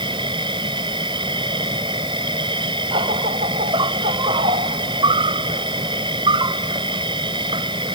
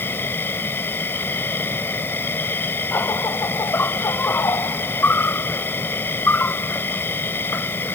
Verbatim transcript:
(no speech)